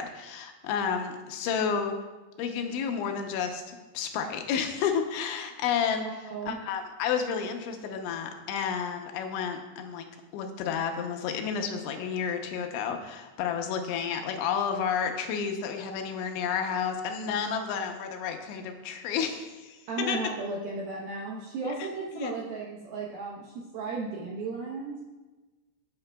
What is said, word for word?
Um, so you can do more than just Sprite. And um, I was really interested in that, and I went and like looked it up and was like, I mean, this was like a year or two ago, but I was looking at like all of our trees that we have anywhere near our house, and none of them were the right kind of tree. I'm gonna have to look into that now. She also did some other things, like um, she fried dandelions.